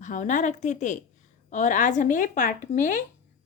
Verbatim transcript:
भावना रखते थे। और आज हमें पाठ में